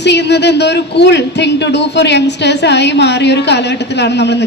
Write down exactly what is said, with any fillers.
ചെയ്യുന്നത് എന്തോ ഒരു cool thing to do for youngsters ആയി മാറിയ ഒരു കാലഘട്ടത്തിലാണ് നമ്മൾ